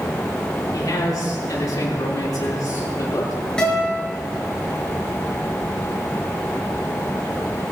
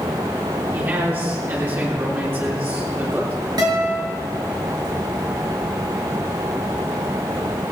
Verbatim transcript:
He has, and they think romance is the book.